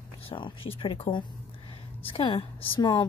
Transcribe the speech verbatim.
So she's pretty cool. It's kind of small.